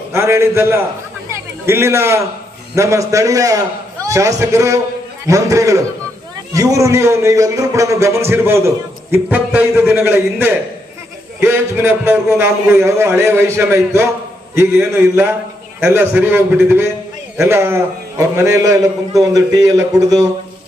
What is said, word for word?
ನಾನು ಹೇಳಿದ್ದಲ್ಲ, ಇಲ್ಲಿನ ನಮ್ಮ ಸ್ಥಳೀಯ ಶಾಸಕರು, ಮಂತ್ರಿಗಳು, ಇವರು ನೀವು ನೀವೆಲ್ಲರೂ ಕೂಡ ಗಮನಿಸಿರ್ಬಹುದು. ಇಪ್ಪತ್ತೈದು ದಿನಗಳ ಹಿಂದೆ ಕೆ ಎಚ್ ಮುನಿಯಪ್ಪನವ್ರಿಗೂ ನಮಗೂ ಯಾವುದೋ ಹಳೆಯ ವೈಷಮ್ಯ ಇತ್ತು, ಈಗ ಏನು ಇಲ್ಲ, ಎಲ್ಲ ಸರಿ ಹೋಗ್ಬಿಟ್ಟಿದ್ವಿ. ಎಲ್ಲ ಅವ್ರ ಮನೆಯೆಲ್ಲ ಎಲ್ಲ ಕುಂತು ಒಂದು ಟೀ ಎಲ್ಲ ಕುಡಿದು